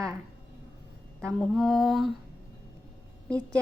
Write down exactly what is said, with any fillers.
ตำบักหุ่งมีแจ่